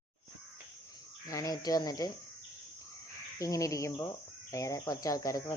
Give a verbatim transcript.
ഞാൻ ഏറ്റു വന്നിട്ട് ഇങ്ങനെ ഇരിക്കുമ്പോൾ വേറെ കുറച്ച് ആൾക്കാർക്ക്